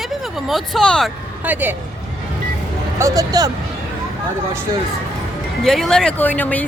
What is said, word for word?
Değil mi bu? Motor. Hadi. Okuttum. Hadi başlıyoruz. Yayılarak oynamayı